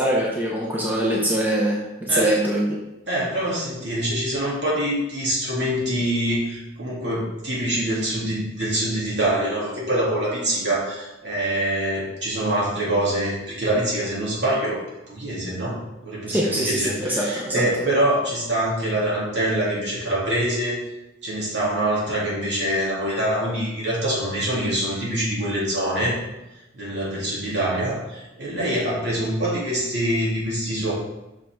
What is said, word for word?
perché io comunque sono delle zone del Eh, Salento, quindi... eh, prova a sentire, cioè, ci sono un po' di, di strumenti comunque tipici del sud, di- del sud d'Italia, no? Perché poi dopo la pizzica eh, ci sono altre cose, perché la pizzica se non sbaglio è pugliese, no? Dovrebbe essere Sì, sì, sì, sì, pugliese. esatto, Eh, esatto. però ci sta anche la tarantella che invece è calabrese, ce ne sta un'altra che invece è napoletana, quindi in realtà sono dei suoni che sono tipici di quelle zone del, del sud Italia e lei ha preso un po' di questi, di questi suoni